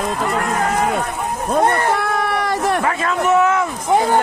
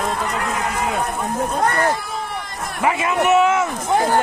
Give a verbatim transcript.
Bak ambul!